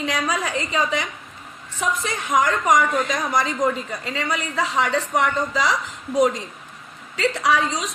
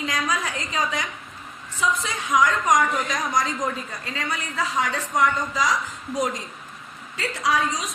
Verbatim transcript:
Enamel है, क्या होता है, सबसे हार्ड पार्ट होता है हमारी बॉडी का। Enamel is the hardest part of the body. Teeth are use